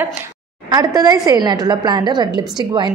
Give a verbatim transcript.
അടുത്തതായി സെയിലിനായിട്ടുള്ള plant red lipstick wine